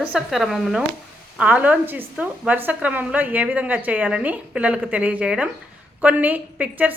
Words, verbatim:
వరుస క్రమమును ఆలోచిస్తూ వరుస క్రమంలో ఏ విధంగా చేయాలని పిల్లలకు తెలియజేయడం, కొన్ని పిక్చర్స్